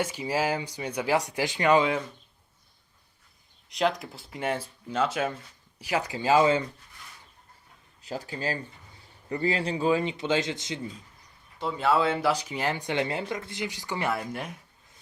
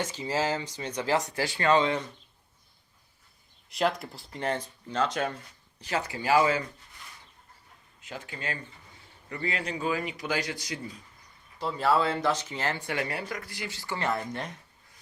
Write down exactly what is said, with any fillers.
Deski miałem, w sumie zawiasy też miałem. Siatkę pospinałem spinaczem. Siatkę miałem. Siatkę miałem. Robiłem ten gołębnik bodajże trzy dni. To miałem, daszki miałem, cele miałem, praktycznie wszystko miałem, nie?